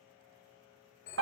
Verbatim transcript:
(no speech)